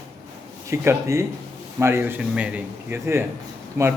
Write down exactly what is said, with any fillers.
শিক্ষার্থী মারিয়া হোসেন মেহরিন, ঠিক আছে। তোমার